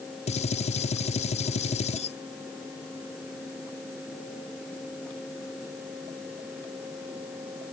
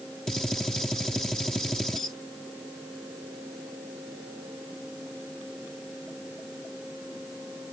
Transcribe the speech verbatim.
(no speech)